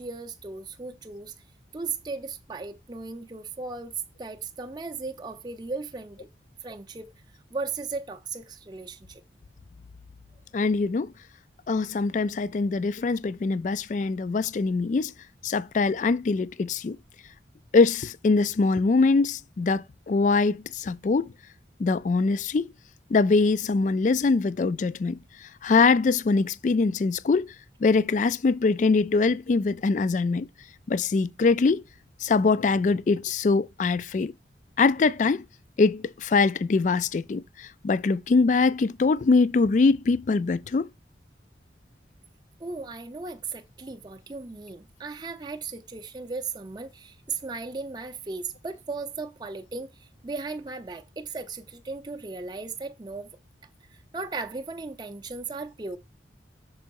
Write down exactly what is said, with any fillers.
cheers those who choose to stay despite knowing your faults. That's the magic of a real friend friendship versus a toxic relationship. And you know, uh, sometimes I think the difference between a best friend and the worst enemy is subtle until it hits you. It's in the small moments, the quiet support, the honesty, the way someone listened without judgment. I had this one experience in school where a classmate pretended to help me with an assignment, but secretly sabotaged it so I'd fail. At the time, it felt devastating, but looking back, it taught me to read people better. Oh, I know exactly what you mean. I have had situations where someone smiled in my face but was the politing behind my back. It's executing to realize that no, not everyone intentions are pure.